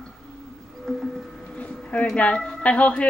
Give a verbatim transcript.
Alright guys, I hope you